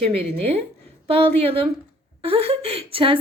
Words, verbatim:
kemerini bağlayalım. Chelsea